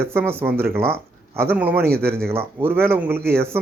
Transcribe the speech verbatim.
SMS வந்திருக்கலாம். அதன் மூலமாக நீங்கள் தெரிஞ்சுக்கலாம். ஒருவேளை உங்களுக்கு எஸ்எம்